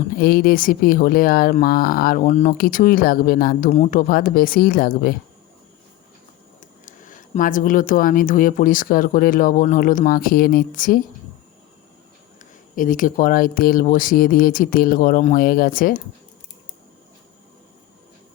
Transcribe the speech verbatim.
এই রেসিপি হলে আর মা আর অন্য কিছুই লাগবে না, দুমুঠো ভাত বেশিই লাগবে। মাছগুলো তো আমি ধুয়ে পরিষ্কার করে লবণ হলুদ মাখিয়ে নিচ্ছি। এদিকে কড়াই তেল বসিয়ে দিয়েছি, তেল গরম হয়ে গেছে।